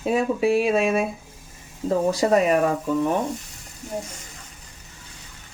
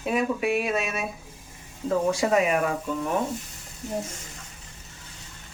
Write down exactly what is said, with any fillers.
ഇനി കുട്ടി അതായത് ദോശ തയ്യാറാക്കുന്നു.